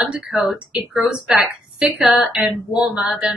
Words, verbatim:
undercoat, it grows back thicker and warmer than